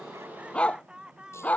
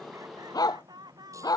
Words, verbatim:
(no speech)